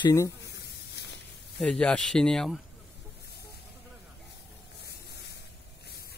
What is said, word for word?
চিনি, এই যে আশ্বিনী আম।